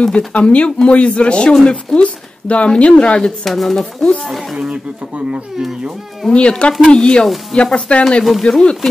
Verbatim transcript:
любит, а мне мой извращенный вкус, да, мне нравится она на вкус. А ты не, такой, может, и не ел? Нет, как не ел? Я постоянно его беру. Ты